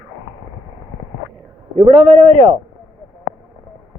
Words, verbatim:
ഇവിടം വരെ വരുമോ?